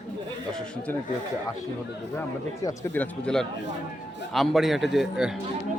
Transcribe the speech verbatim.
দর্শক শুনছেন, এটি হচ্ছে আশি হলে দেবে। আমরা দেখছি আজকে দিনাজপুর জেলার আমবাড়িহাটে যে